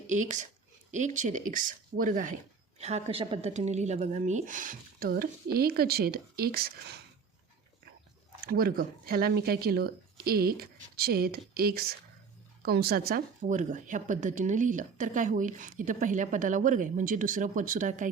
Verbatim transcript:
X एक छेद x वर्ग आहे. हा कशा पद्धतीने लिहिला बघा मी, तर एक छेद एक्स वर्ग ह्याला मी काय केलं, एक छेद एक्स कंसाचा वर्ग ह्या पद्धतीने लिहिलं तर काय होईल, इथं पहिल्या पदाला वर्ग आहे म्हणजे दुसरं पदसुद्धा काय